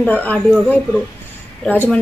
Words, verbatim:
ఆర్డీఓగా ఇప్పుడు రాజమండ్రి